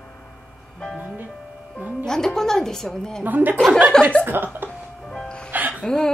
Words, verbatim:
なんでなんでなんで来ないんでしょうね。なんで来ないんですかうん